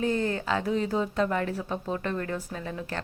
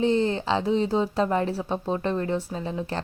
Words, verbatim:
ಅದು ಇದು ಅಂತ ಮಾಡಿ ಸ್ವಲ್ಪ ಫೋಟೋ ವಿಡಿಯೋಸ್ನೆಲ್ಲನೂ ಕ್ಯಾಪ್